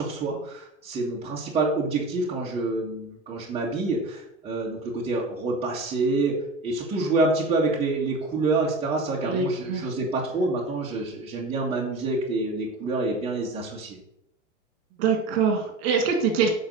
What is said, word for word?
sur soi. C'est mon principal objectif quand je, quand je m'habille. Euh, donc le côté repassé et surtout jouer un petit peu avec les, les couleurs, et cetera. C'est vrai qu'avant, Oui. je n'osais pas trop. Maintenant, je- je- j'aime bien m'amuser avec les, les couleurs et bien les associer. D'accord. Et est-ce que tu es